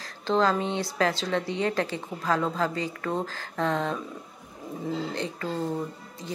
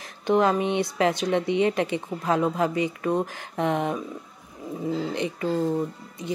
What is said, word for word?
তো আমি স্প্যাচুলা দিয়ে এটাকে খুব ভালোভাবে একটু একটু